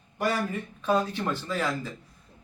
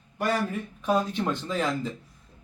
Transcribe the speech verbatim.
Bayern Münih kalan iki maçında yendi.